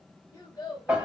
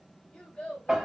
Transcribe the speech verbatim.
You go, go.